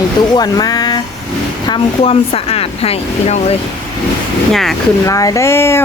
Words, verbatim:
ตู้อ้วนมาทำความสะอาดให้พี่น้องเลยหญ้าขึ้นลายแล้ว